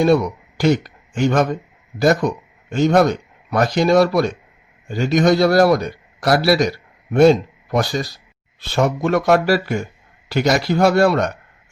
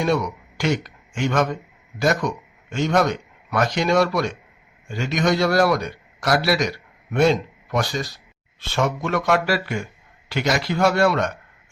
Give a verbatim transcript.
নেব ঠিক এইভাবে। দেখো এইভাবে মাখিয়ে নেওয়ার পরে রেডি হয়ে যাবে আমাদের কাটলেটের মেন প্রসেস। সবগুলো কাটলেটকে ঠিক একইভাবে আমরা